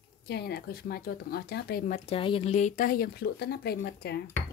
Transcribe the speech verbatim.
Chai này có mà cho tụi nó chá bề mật chá, dừng lì tới dừng phụ tới nó bề mật chá.